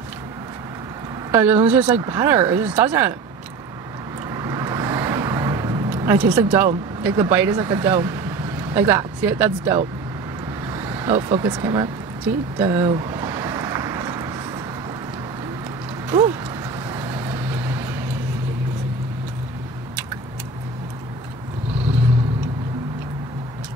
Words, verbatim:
It doesn't taste like batter. It just doesn't. It tastes like dough. Like the bite is like a dough. Like that. See it? That's dough. Oh, focus camera. See? Dough. Ooh.